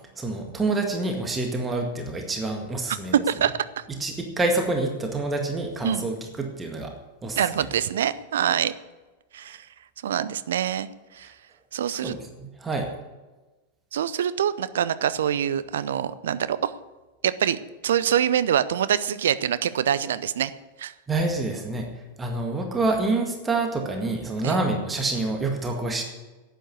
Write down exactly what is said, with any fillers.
その友達に教えてもらうっていうのが一番おすすめですね一, 一回そこに行った友達に感想を聞くっていうのがおすすめ、うん、なるほどですね。はい、そうなんですね。そうするそうです、ね、はい、そうするとなかなかそういうあのなんだろうやっぱりそう、そういう面では友達付き合いっていうのは結構大事なんですね。大事ですね。あの僕はインスタとかにそのラーメンの写真をよく投稿し